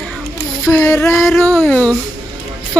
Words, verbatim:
Ferrero